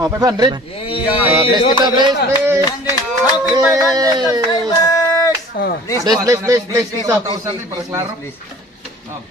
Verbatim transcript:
Oh, five hundred. Yeah. Bless kita, bless, bless. Happy five hundred subscribers. Bless, bless, bless, bless, bless.